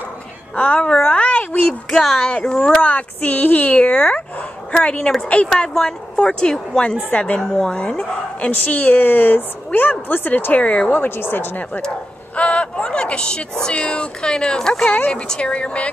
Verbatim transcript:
All right, we've got Roxy here. Her I D number is eight five one, four two one seven one. And she is, we have listed a terrier. What would you say, Jeanette? What? Uh, more like a Shih Tzu kind of, okay. Maybe terrier mix.